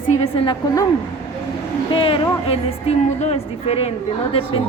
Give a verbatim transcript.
recibes en la columna, pero el estímulo es diferente, ¿no? Dependiendo